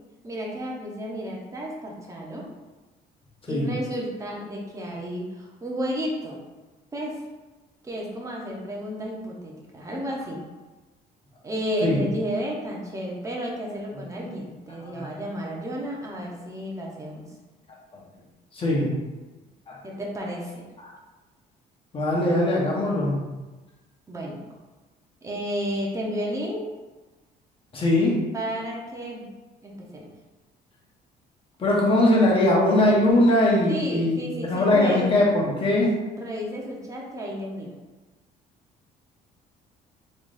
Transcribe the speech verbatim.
Mira que me puse a mirar, estaba desparchado y Sí, resulta de que hay un jueguito, pues, que es como hacer preguntas hipotéticas, algo así. Eh, entonces sí. dije, ve, tan chévere, pero hay que hacerlo con alguien. Entonces dije, voy a llamar a Jonah a ver si lo hacemos. Sí. ¿Qué te parece? Vale, dale, hagámoslo. Bueno, eh, te envío el link Sí. para que empecemos. Pero ¿cómo funcionaría? Una y una y, Sí, sí, y sí, hacemos sí, la dinámica re- de por qué. revise su chat que ahí le envío.